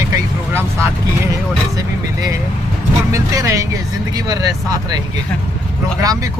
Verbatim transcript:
कई प्रोग्राम साथ किए हैं और ऐसे भी मिले हैं और मिलते रहेंगे, जिंदगी भर साथ रहेंगे। प्रोग्राम भी